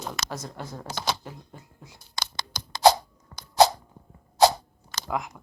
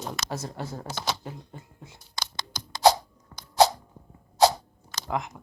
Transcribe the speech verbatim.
يلا ازرق ازرق ازرق، يلا يلا يلا احمر